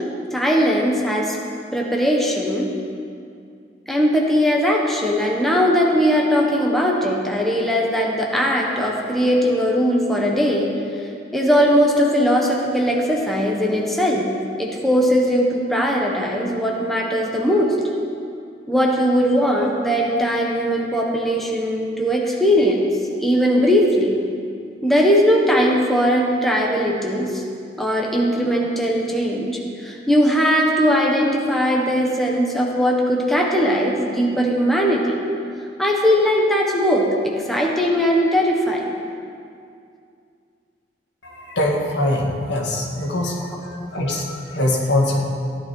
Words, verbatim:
silence as preparation, empathy as action. And now that we are talking about it, I realize that the act of creating a rule for a day is almost a philosophical exercise in itself. It forces you to prioritize what matters the most, what you would want the entire human population to experience, even briefly. There is no time for trivialities or incremental change. You have to identify the essence of what could catalyze deeper humanity. I feel like that's both exciting and terrifying. Terrifying, yes, because it's responsible.